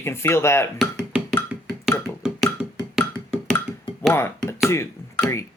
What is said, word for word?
You can feel that triple loop. One, two, three.